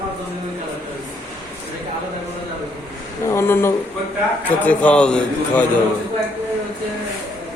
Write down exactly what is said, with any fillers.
অন্যান্য ক্ষেত্রে খাওয়া খাওয়া যাবে।